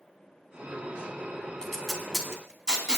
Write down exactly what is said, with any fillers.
(no speech)